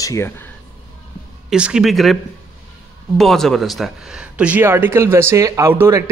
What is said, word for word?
अच्छी है, इसकी भी ग्रिप बहुत ज़बरदस्त है। तो ये आर्टिकल वैसे आउटडोर